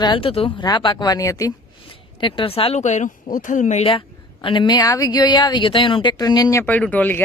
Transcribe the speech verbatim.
હાલતું હતું, રા પાકવાની હતી, ટ્રેક્ટર ચાલુ કર્યું, ઉથલ મળ્યા અને મેં આવી ગયો એ આવી ગયો, તો એનું ટ્રેક્ટર ને પડ્યું ટોલી